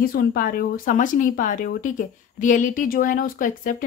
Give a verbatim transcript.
नहीं सुन पा रहे हो, समझ नहीं पा रहे हो, ठीक है। रियलिटी जो है ना उसको एक्सेप्ट